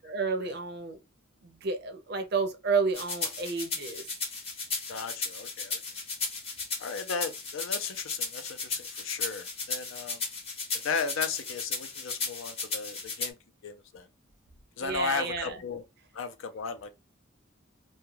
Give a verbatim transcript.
early on, get like those early on ages. Gotcha. Okay. Okay. All right. That, that that's interesting. That's interesting for sure. Then, um, if that if that's the case, then we can just move on to the the GameCube games then, because I know yeah, I have yeah. a couple. I have a couple. I have like